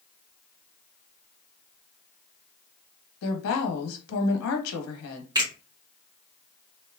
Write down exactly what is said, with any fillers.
Their boughs form an arch overhead.